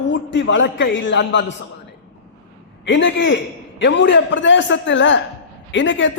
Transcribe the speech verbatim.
ஊட்டி வளர்க்க இல்லை. அன்பார்ந்த சகோதரனே, இன்னைக்கு எம்முடைய பிரதேசத்துல இன்னைக்கு